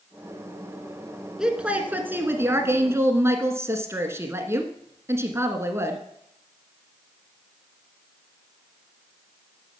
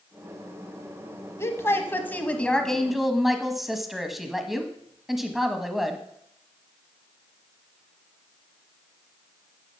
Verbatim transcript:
You'd play footsie with the Archangel Michael's sister if she'd let you, and she probably would.